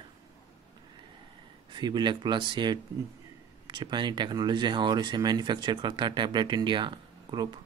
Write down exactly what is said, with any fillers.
फीबिलैक plus ये जापानी technology है और इसे मैन्युफैक्चर करता है टैबलेट इंडिया ग्रुप।